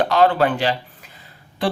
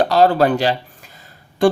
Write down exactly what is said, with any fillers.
तो और बन जाए। तो